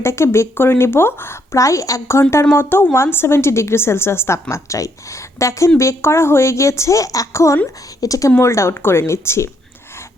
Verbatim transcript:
এটাকে বেক করে নিব প্রায় এক ঘন্টার মতো ওয়ান সেভেন্টি ডিগ্রি সেলসিয়াস তাপমাত্রায়। দেখেন বেক করা হয়ে গিয়েছে, এখন এটাকে মোল্ড আউট করে নিচ্ছি।